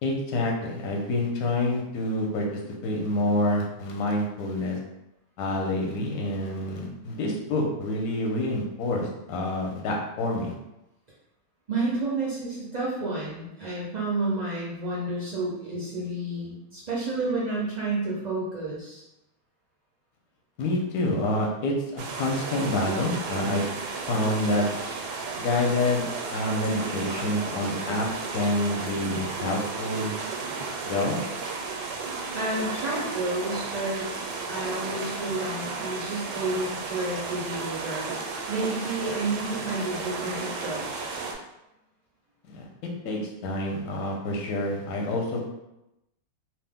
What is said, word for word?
Exactly. I've been trying to participate more in mindfulness uh, lately, and this book really reinforced uh, that for me. Mindfulness is a tough one. I found my mind wanders so easily, especially when I'm trying to focus. Me too. Uh, it's a constant battle. Uh, I found that guided uh, meditations on apps can be helpful, though. I've tried those, but I always feel like I'm just waiting for it to be right. Maybe I need to find a different approach. It takes time, uh, for sure. I also